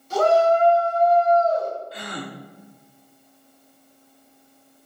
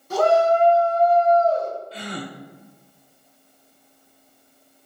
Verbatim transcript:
(no speech)